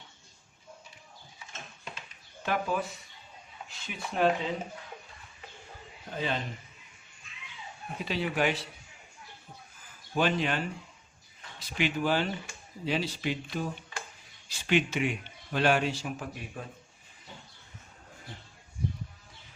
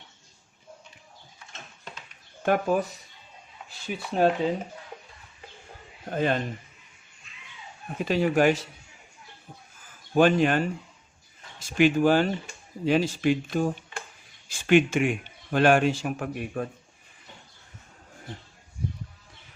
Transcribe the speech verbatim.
Tapos, shoots natin. Ayan. Nakita nyo guys. one yan. Speed one. Yan, speed two. Speed three. Wala rin siyang pag-ikot.